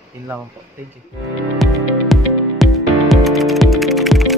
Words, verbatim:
Yun lang po. Thank you.